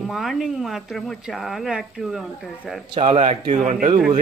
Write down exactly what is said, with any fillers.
Morning మాత్రము చాలా యాక్టివ్గా ఉంటుంది సార్, చాలా యాక్టివ్గా ఉంటుంది.